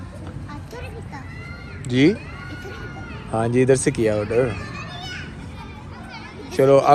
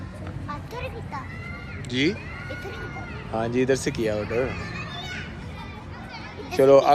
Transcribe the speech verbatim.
जी हाँ जी इधर से किया ऑर्डर। चलो